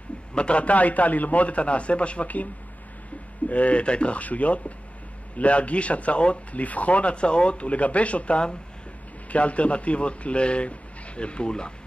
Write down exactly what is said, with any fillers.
מטרתה הייתה ללמוד את הנעשה בשווקים, את ההתרחשויות, להגיש הצעות, לבחון הצעות ולגבש אותן כאלטרנטיבות לפעולה.